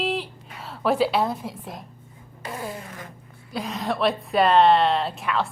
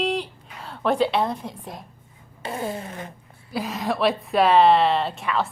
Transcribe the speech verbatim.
What's the elephant say? What's the uh, cow